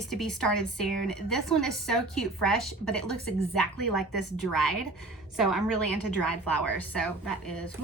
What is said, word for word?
to be started soon. This one is so cute fresh, but it looks exactly like this dried. So I'm really into dried flowers. So that is